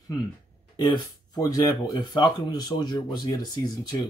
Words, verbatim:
Hmm. If, for example, if Falcon Winter Soldier was to get a season two,